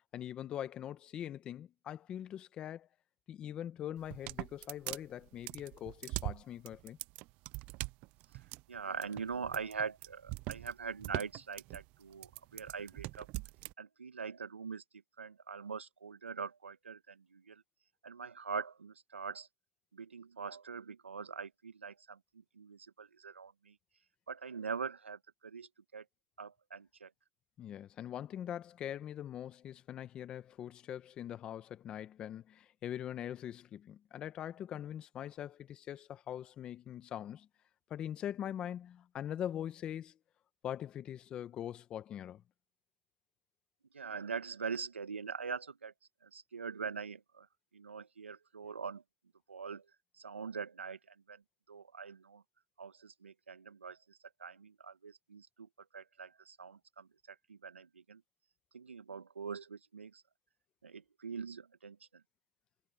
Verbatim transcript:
And even though I cannot see anything, I feel too scared to even turn my head because I worry that maybe a ghost is watching me quietly. Yeah, and you know, I had uh, I have had nights like that too, where I wake up and feel like the room is different, almost colder or quieter than usual, and my heart, you know, starts beating faster because I feel like something invisible is around me, but I never have the courage to get up and check. Yes, and one thing that scared me the most is when I hear a footsteps in the house at night when everyone else is sleeping. And I try to convince myself it is just a house making sounds, but inside my mind, another voice says, "What if it is a ghost walking around?" Yeah, and that is very scary. And I also get uh, scared when I, uh, you know, hear floor on the wall sounds at night. And when though I know houses make random noises, the timing always feels too perfect. Like the sounds come exactly when I begin thinking about ghosts, which makes uh, it feels attentional.